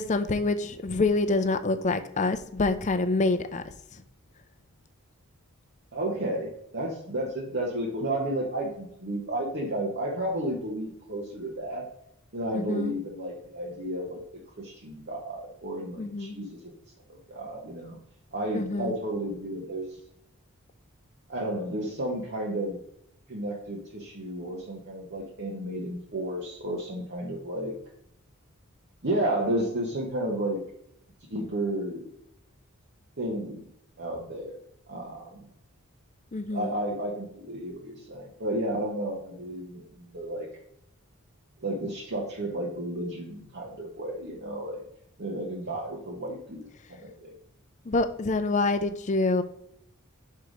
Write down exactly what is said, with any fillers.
something which really does not look like us, but kind of made us. Okay, that's that's it. That's really cool. No, I mean, like I can believe. I think I I probably believe closer to that than I Mm-hmm. believe in like the idea of like the Christian God or in like Mm-hmm. Jesus as the Son of God. You know, I I Mm-hmm. totally agree that there's I don't know, there's some kind of connective tissue or some kind of like animating force or some kind of like yeah, there's there's some kind of like deeper thing out there. Um, I, Mm-hmm. I I completely hear what you're saying, but yeah, I don't know if I believe in the like like the structured like religion kind of way, you know, like maybe like a guy with a white beard kind of thing. But then why did you